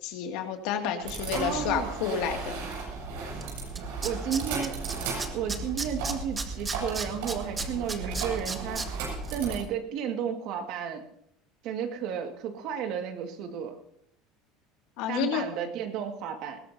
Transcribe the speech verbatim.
机，然后单板就是为了耍酷来的。我今天我今天出去骑车，然后我还看到有一个人他蹬了一个电动滑板，感觉可可快了那个速度。啊，单板的电动滑板。